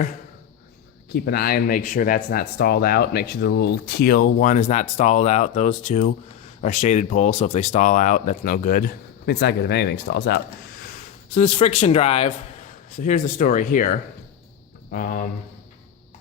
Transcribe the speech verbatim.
Keep an eye and make sure that's not stalled out. Make sure the little teal one is not stalled out. Those two are shaded poles, so if they stall out, that's no good. I mean, it's not good if anything stalls out. So this friction drive, so here's the story here. Um,